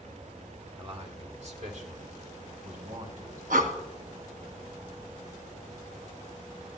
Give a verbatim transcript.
alive, special, was born.